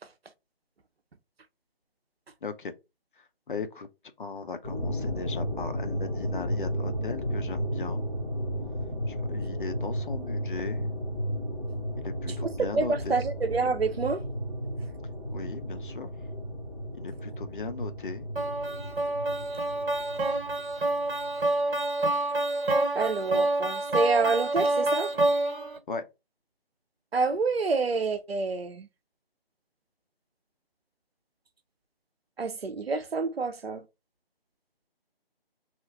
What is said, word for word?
Ok. Bah écoute, on va commencer déjà par El Medina Riad Hotel que j'aime bien. Je- il est dans son budget, il est Tu plutôt peux s'il te bien plaît noté. partager le lien avec moi? Oui, bien sûr, il est plutôt bien noté. Alors, c'est un hôtel, c'est ça? Ouais, Ah ouais! Ah, c'est hyper sympa ça.